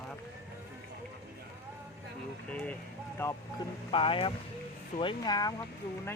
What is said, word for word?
ครับโอเคดรอปขึ้นไปครับสวยงามครับอยู่ใน